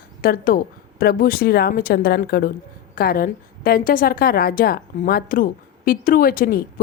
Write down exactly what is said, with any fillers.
तर तो प्रभू श्रीरामचंद्रांकडून, कारण त्यांच्यासारखा राजा मातृ पितृवचनी